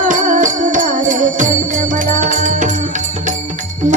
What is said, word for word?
तुला रे चंद्रमला